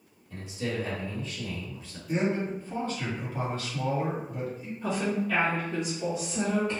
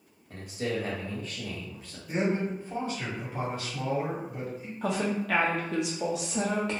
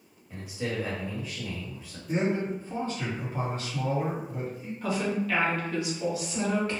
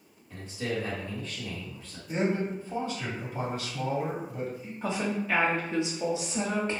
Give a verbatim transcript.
And instead of having any shame or something, they had been fostered upon a smaller but equal. Puffin added his falsetto